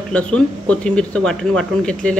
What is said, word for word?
लसूण कोथिंबीरचं वाटण वाटून घेतलेलं